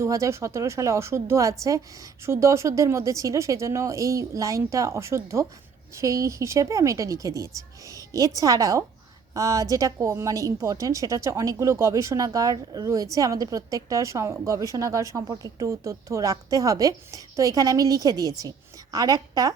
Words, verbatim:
দু হাজার সতেরো সালে অশুদ্ধ আছে, শুদ্ধ অশুদ্ধের মধ্যে ছিল, সেজন্য এই লাইনটা অশুদ্ধ, সেই হিসেবে আমি এটা লিখে দিয়েছি। এছাড়াও যেটা মানে ইম্পর্টেন্ট সেটা হচ্ছে অনেকগুলো গবেষণাগার রয়েছে, আমাদের প্রত্যেকটা গবেষণাগার সম্পর্কে একটু তথ্য রাখতে হবে, তো এখানে আমি লিখে দিয়েছি। আর একটা